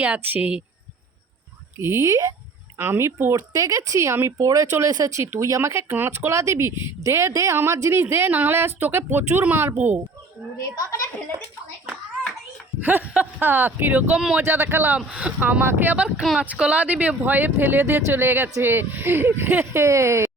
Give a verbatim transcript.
আছে। কি? আমি পড়তে গেছি, আমি পড়ে চলে এসেছি, তুই আমাকে কাঁচকলা দিবি? দে দে আমার জিনিস দে, নাহলে আজ তোকে প্রচুর মারবো। কীরকম মজা দেখালাম, আমাকে আবার কাঁচকলা দিবে, ভয়ে ফেলে দিয়ে চলে গেছে।